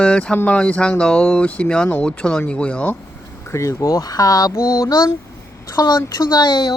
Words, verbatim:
삼만 원 이상 넣으시면 오천 원이고요. 그리고 하부는 천 원 추가예요.